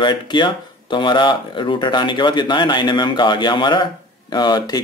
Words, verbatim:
Divide किया तो हमारा रूट हटाने के बाद कितना है नाइन एम एम का आ गया हमारा, ठीक।